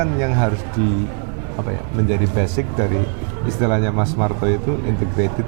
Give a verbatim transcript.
Yang harus di apa ya menjadi basic dari istilahnya Mas Marto itu integrated